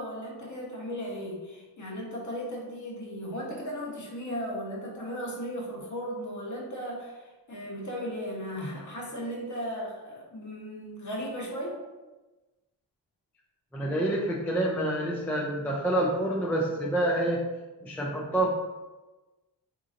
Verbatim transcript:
ولا انت كده بتعملها ايه؟ يعني انت طريقتك دي دي هو انت كده ناوي تشويها، ولا انت بتعملها صينية في الفرن، ولا انت آه، بتعمل ايه؟ انا حاسة ان انت مم، غريبة شوية. ما انا جاي لك في الكلام، ما انا لسه مدخلها الفرن، بس بقى ايه، مش هنحطها